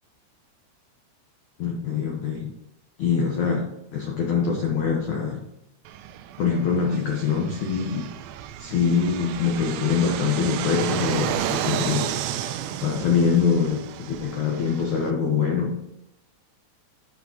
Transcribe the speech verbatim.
Ok, ok. Y, o sea, eso que tanto se mueve, o sea, por ejemplo, la aplicación sí, sí, como que le tienen bastantes ofertas o, o como que va saliendo, que cada tiempo sale algo bueno.